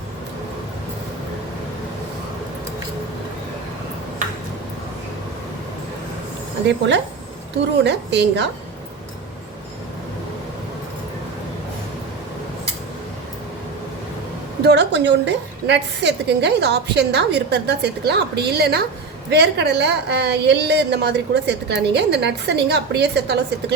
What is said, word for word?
அதே போல் துருவின தேங்காய், இதோட கொஞ்சோண்டு நட்ஸ் சேர்த்துக்குங்க. இது ஆப்ஷன் தான், விருப்பம் தான் சேர்த்துக்கலாம். அப்படி இல்லைன்னா வேர்க்கடலை, எள்ளு இந்த மாதிரி கூட சேர்த்துக்கலாம். நீங்கள் இந்த நட்ஸை நீங்கள் அப்படியே சேர்த்தாலும் சேர்த்துக்கலாம்.